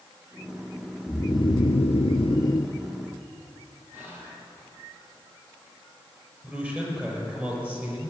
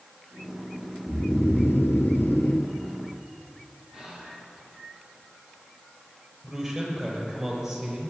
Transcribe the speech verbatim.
Bruxa, cara, come out the scene.